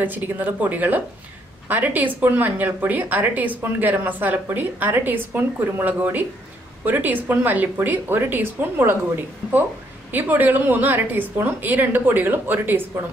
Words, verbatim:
വെച്ചിരിക്കുന്നത് പൊടികൾ അര ടീസ്പൂൺ മഞ്ഞൾപ്പൊടി, അര ടീസ്പൂൺ ഗരം മസാലപ്പൊടി, അര ടീസ്പൂൺ കുരുമുളക് പൊടി, ഒരു ടീസ്പൂൺ മല്ലിപ്പൊടി, ഒരു ടീസ്പൂൺ മുളക് പൊടി. അപ്പോൾ ഈ പൊടികൾ മൂന്നും അര ടീസ്പൂണും ഈ രണ്ട് പൊടികളും ഒരു ടീസ്പൂണും.